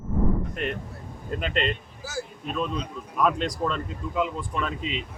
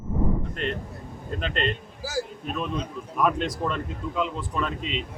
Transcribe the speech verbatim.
అంటే ఏంటంటే ఈరోజు ఇప్పుడు నాట్లు వేసుకోవడానికి తూకాలు పోసుకోవడానికి